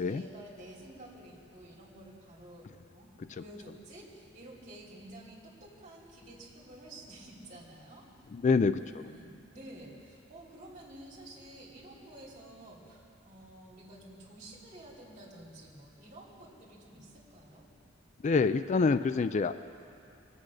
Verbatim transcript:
네. 내가 내 생각을 읽고 이런 거를 바로 어 그쵸, 그쵸. 보여줬지? 이렇게 굉장히 똑똑한 기계 취급을 할 수도 있잖아요. 네네. 그쵸. 네. 어 그러면은 사실 이런 거에서 어 우리가 좀 조심을 해야 된다든지 뭐 이런 것들이 좀 있을까요? 네. 일단은 그래서 인제 아